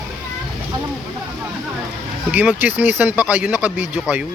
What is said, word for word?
Sige, magchismisan pa kayo, naka-video kayo.